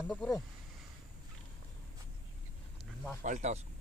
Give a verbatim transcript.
पूरे पलटा उसको।